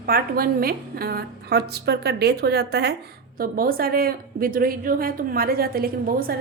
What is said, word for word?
part one में Hotspur का death हो जाता है, तो बहुत सारे विद्रोही जो हैं तो मारे जाते हैं, लेकिन बहुत सारे